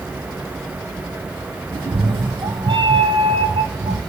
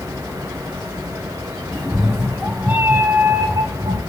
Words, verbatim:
(no speech)